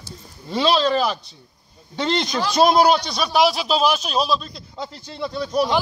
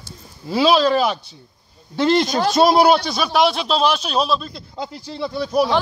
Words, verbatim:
Ноль реакції. Дивіться, в цьому році зверталися до вашої голови офіційно телефоном.